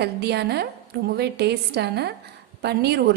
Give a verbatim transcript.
ஹெல்த்தியான ரொம்பவே டேஸ்டான பன்னீர் உருளை